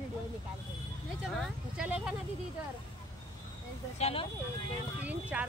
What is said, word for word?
video निकाल कर नहीं चलो चलेगा ना दीदी इधर चलो तीन चार